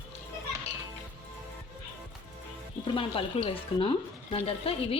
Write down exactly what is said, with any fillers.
ఇప్పుడు మనం పలుకులు వేసుకున్నాం. దాని తర్వాత ఇవి